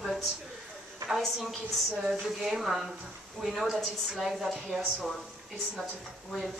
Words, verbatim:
But I think it's uh, the game, and we know that it's like that here, so it's not a real